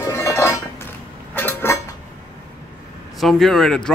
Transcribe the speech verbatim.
So I'm getting ready to drop